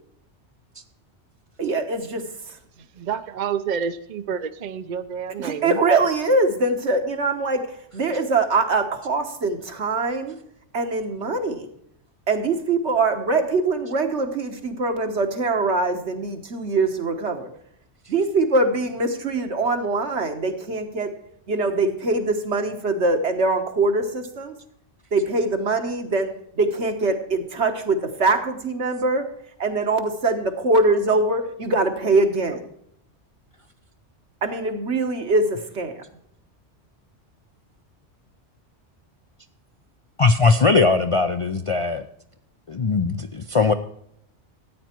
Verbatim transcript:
Yeah, it's just. Doctor O said it's cheaper to change your damn name. It really is than to, you know, I'm like, there is a, a cost in time and in money. And these people are, people in regular PhD programs are terrorized and need two years to recover. These people are being mistreated online. They can't get, you know, they paid this money for the, and they're on quarter systems. They pay the money, then they can't get in touch with the faculty member, and then all of a sudden the quarter is over, you got to pay again. I mean, it really is a scam. What's, what's really odd about it is that from what